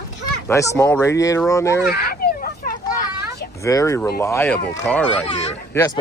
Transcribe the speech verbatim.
Nice small radiator on there. Very reliable car right here. Yes,